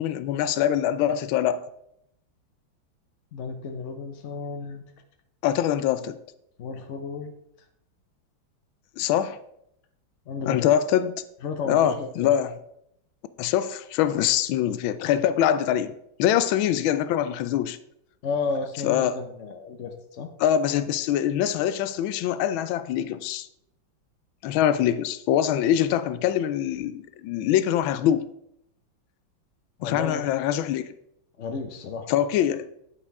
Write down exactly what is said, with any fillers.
من هم من احسن لعيبه اللي اندرافتد ولا لا؟ دانكن روبنسون اعتقد اندرافتد. وورفورد صح؟ اندرافتد اه لا شوف شوف بس تخيل بقى كلها عدت عليه زي اصلا ريفز كده فاكر ما خدوش اه ف... اه بس بس الناس ما خدتش اصلا ريفز انه قال انا عايز العب في الليكرز. انا مش عارف في الليكرز هو اصلا الايجنت بتاعه كان بيتكلم الليكرز هم هياخدوه وكان عايز يروح الليكرز غريب الصراحه فاوكي